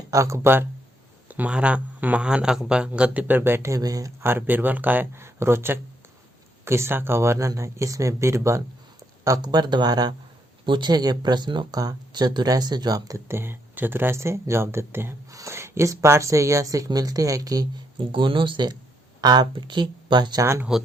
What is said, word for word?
अकबर महारा महान अकबर गद्दी पर बैठे हुए हैं और बीरबल का रोचक किस्सा का वर्णन है। इसमें बीरबल अकबर द्वारा पूछे गए प्रश्नों का चतुराई से जवाब देते हैं चतुराई से जवाब देते हैं। इस पाठ से यह सीख मिलती है कि गुणों से आपकी पहचान होती